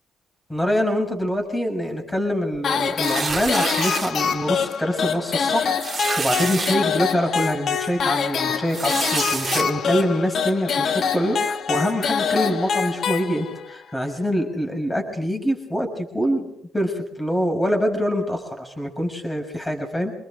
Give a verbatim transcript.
انا رأيي انا وانت دلوقتي ن- نكلم ال- ال- العمال عشان نطلع نرص الكراسي الرص الصح، وبعدين نشيك دلوقتي على كل حاجة، نشيك على نشيك على الصوت، ونش- ونكلم الناس تاني عشان نشوف كله. واهم حاجة نكلم المطعم نشوف هو هيجي امتى. احنا عايزين ال- ال- الاكل يجي في وقت يكون بيرفكت، اللي هو ولا بدري ولا متأخر، عشان ما يكونش في حاجة، فاهم؟